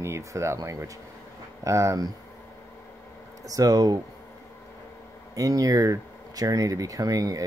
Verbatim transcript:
need for that language. Um, so in your journey to becoming